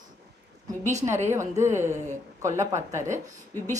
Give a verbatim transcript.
விபீஷ்ணரே வந்து கொல்ல பார்த்தாரு. விபீஷ்